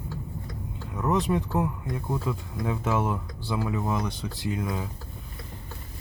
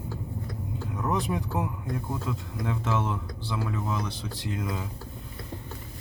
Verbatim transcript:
розмітку, яку тут невдало замалювали суцільною.